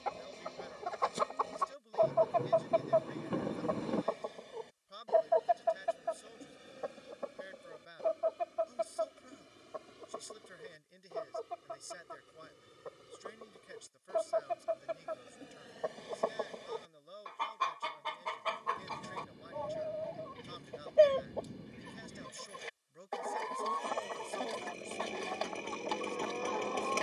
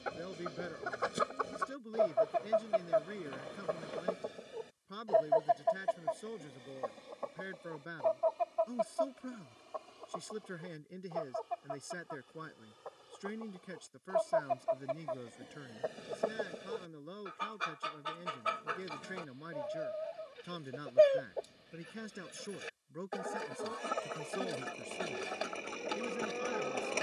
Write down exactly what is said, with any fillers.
they'll be better. He still believed that the engine in their freighters had come from Atlantic, probably with a detachment of soldiers aboard, prepared for a battle. Oh, so proud! She slipped her hand into his, and they sat there quietly, straining to catch the first sounds of the Negroes returning. Snag caught on the low cowcatcher of the engine and gave the train a mighty jerk. Tom did not look back, but he cast out short, broken sentences to console his pursuit.